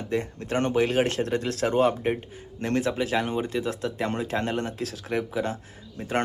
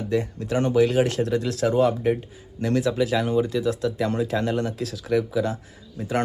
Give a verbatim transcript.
मित्रांनो, बैलगाडी क्षेत्रातील सर्व अपडेट नेहमीच आपल्या चॅनलवरती येत असतात, त्यामुळे चॅनलला नक्की सबस्क्राईब करा मित्रांनो.